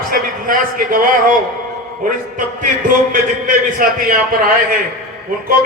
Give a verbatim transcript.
सब इतिहास के गवाह हो और इस तपती धूप में जितने भी साथी यहाँ पर आए हैं उनको